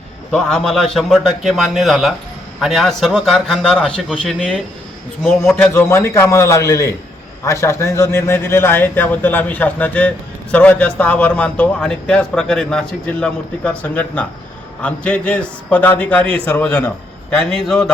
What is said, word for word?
तो आम्हाला शंभर टक्के मान्य झाला आणि आज सर्व कारखानदार अशी खुशीने मो मोठ्या जोमाने कामाला लागलेले. आज शासनाने जो निर्णय दिलेला आहे त्याबद्दल आम्ही शासनाचे सर्वात जास्त आभार मानतो. आणि त्याच प्रकारे नाशिक जिल्हा मूर्तिकार संघटना आमचे जे पदाधिकारी सर्वजण त्यांनी जो